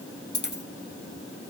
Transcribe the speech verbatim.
(no speech)